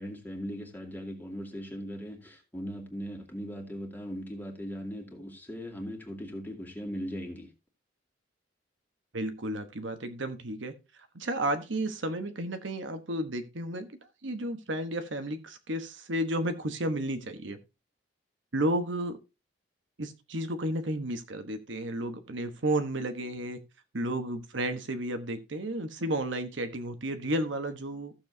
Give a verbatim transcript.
Friends, family के साथ जाके कन्वर्सेशन करें, उन्हें अपने अपनी बातें बताएँ, उनकी बातें जानें, तो उससे हमें छोटी-छोटी खुशियाँ मिल जाएँगी। बिल्कुल, आपकी बात एकदम ठीक है। अच्छा, आज के समय में कहीं न कहीं आप देखते होंगे कि ना ये जो फ्रेंड या फैमिली स के से जो हमें खुशियाँ मिलनी चाहिए, लोग इस चीज़ को कहीं न कहीं मिस कर देते हैं। लोग अपने फ़ोन में लगे हैं, लोग फ्रेंड से भी अब देखते हैं सिर्फ़ ऑनलाइन चैटिंग होती है, रियल वाला जो